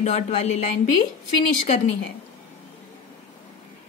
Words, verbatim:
Dot वाली line भी finish करनी है।